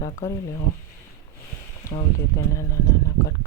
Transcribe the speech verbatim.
કરી લેવો આવી રીતે નાના નાના કટકા